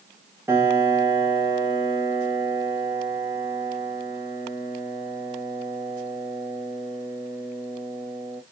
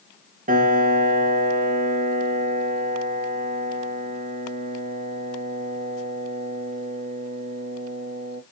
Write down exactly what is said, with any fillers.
(no speech)